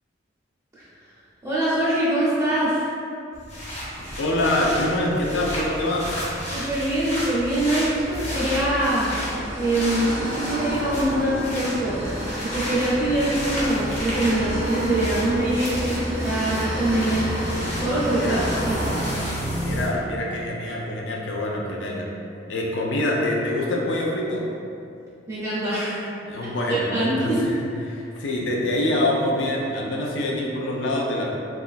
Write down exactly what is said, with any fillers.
Hola Jorge, ¿cómo estás? Hola, Germán, ¿qué tal? ¿Cómo te va? Súper bien, súper bien. Ay, justo te quería, em, justo tenía un rato tiempo y te quería pedir así como recomendaciones de a dónde ir, qué visitar, qué comer, todo lo que puedas decir. Mira, mira, qué genial, qué genial, qué bueno que venga. Eh, comida, ¿te, te gusta el pollo frito? Me encanta, Eh, soy Bueno, fan. entonces, sí, desde ahí ya vamos bien, al menos si venís por los lados de la